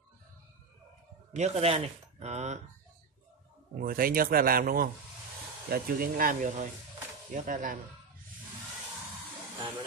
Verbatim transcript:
nhớt ra này đó, mọi người thấy nhớt ra làm đúng không? Giờ chưa gắn lam vô thôi, nhớt ra làm làm